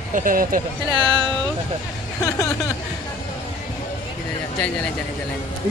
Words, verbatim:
Hello. Jalan, jalan, jalan, jalan.